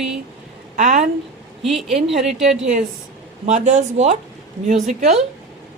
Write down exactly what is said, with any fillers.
and he inherited his mother's what? Musical